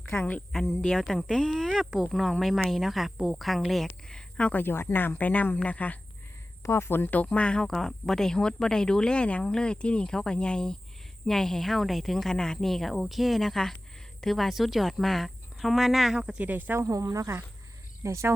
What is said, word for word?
ครั้งอันเดียวตั้งแต่ปลูกหนองใหม่ๆเนาะค่ะปลูกครั้งแรกเฮาก็หยอดน้ำไปนํนะคะพอฝนตกมาเฮาก็บ่ได้ฮดบ่ได้ดูแลหยังเลยที่นี่เขาก็ใหญ่ใหญ่ให้เฮาได้ถึงขนาดนี้ก็โอเคนะคะถือว่าสุดยอดมากเฮามาหน้าเฮาก็สิได้เศร้าห่มเนาะค่ะได้เศร้า